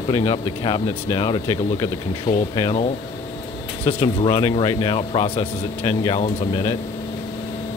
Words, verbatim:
Opening up the cabinets now to take a look at the control panel. System's running right now. It processes at ten gallons a minute.